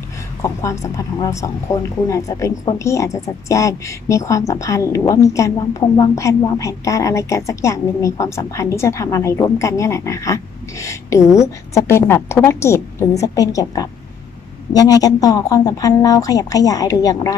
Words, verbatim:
ของความสัมพันธ์ของเราสองคนคุณอาจจะเป็นคนที่อาจจะจัดแจงในความสัมพันธ์หรือว่ามีการวางพงวางแผนวางแผนการอะไรกันสักอย่างหนึ่งในความสัมพันธ์ที่จะทำอะไรร่วมกันเนี่ยแหละนะคะหรือจะเป็นแบบธุรกิจหรือจะเป็นเกี่ยวกับยังไงกันต่อความสัมพันธ์เราขยับขยายหรืออย่างไร